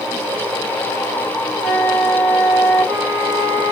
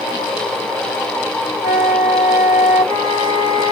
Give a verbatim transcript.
(no speech)